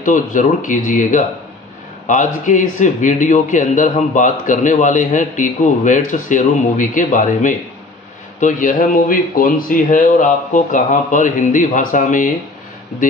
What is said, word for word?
तो ज़रूर कीजिएगा। आज के इस वीडियो के अंदर हम बात करने वाले हैं टीकू वेड्स शेरू मूवी के बारे में। तो यह मूवी कौन सी है और आपको कहां पर हिंदी भाषा में